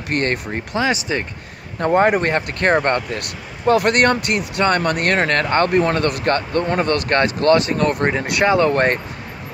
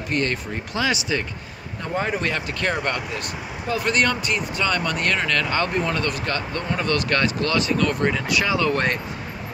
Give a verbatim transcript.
B P A-free plastic. Now, why do we have to care about this? Well, for the umpteenth time on the internet, I'll be one of those guys, one of those guys glossing over it in a shallow way,